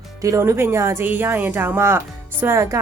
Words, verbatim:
ဒီလိုနုပညာကြီးရရင်တောင်မှစွမ်းက